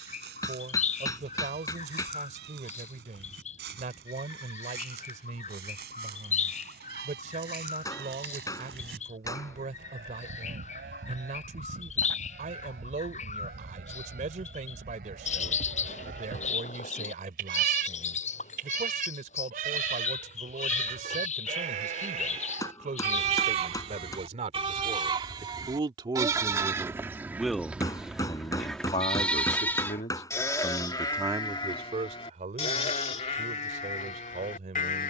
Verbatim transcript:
For of the thousands who pass through it every day, not one enlightens his neighbor left behind. But shall I not long with agony for one breath of thy air, and not receive it? I am low in your eyes, which measure things by their show. Therefore you say I blaspheme. The question is called forth by what the Lord had just said concerning his kingdom, closing with the statement that it was not of this world. It pulled towards him with a will from five or six minutes from the time of his first halloo. Two of the sailors called him in